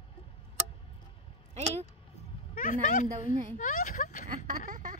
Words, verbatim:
Ay, kinain daw niya eh.